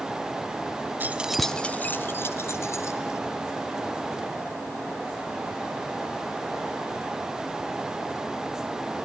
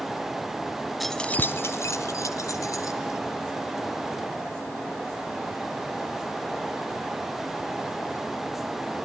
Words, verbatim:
(no speech)